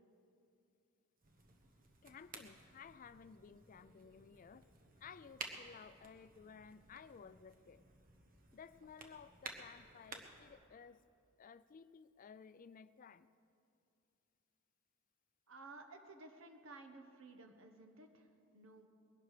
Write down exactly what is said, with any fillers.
Camping. I haven't been camping in years. I used to love it when I was a kid. The smell of the campfire, sle- uh, s- uh, sleeping uh, in a tent. Uh, it's a different kind of freedom, isn't it? No